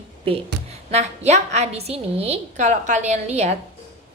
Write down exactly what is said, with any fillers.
B. Nah, yang A di sini kalau kalian lihat